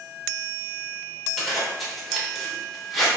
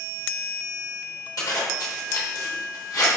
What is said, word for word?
(no speech)